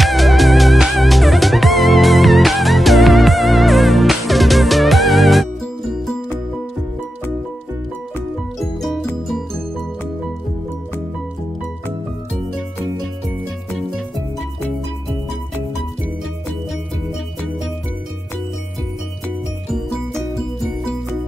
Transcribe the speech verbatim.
(no speech)